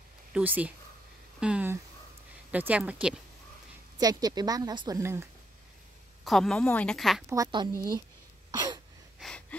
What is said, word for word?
ดูสิอืมเดี๋ยวแจงมาเก็บแจงเก็บไปบ้างแล้วส่วนหนึ่งขอเม้ามอยนะคะเพราะว่าตอนนี้